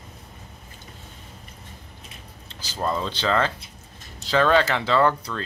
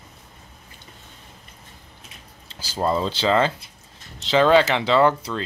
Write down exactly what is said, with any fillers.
Swallow a chai. Chirac on dog three.